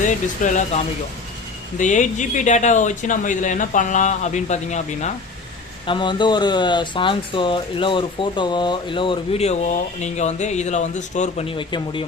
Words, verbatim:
டிஸ்பிளேல காமிக்கும். இந்த எயிட் ஜிபி டேட்டாவை வச்சு நம்ம இதில் என்ன பண்ணலாம் அப்படின்னு பார்த்தீங்க அப்படின்னா, நம்ம வந்து ஒரு சாங்ஸோ இல்லை ஒரு ஃபோட்டோவோ இல்லை ஒரு வீடியோவோ நீங்கள் வந்து இதில் வந்து ஸ்டோர் பண்ணி வைக்க முடியும்.